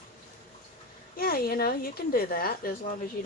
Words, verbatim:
Yeah, you know, you can do that as long as you